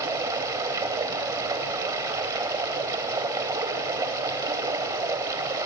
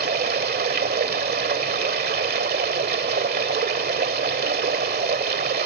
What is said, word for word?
(no speech)